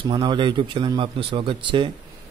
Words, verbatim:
માનવજા YouTube ચેનલમાં આપનું સ્વાગત છે।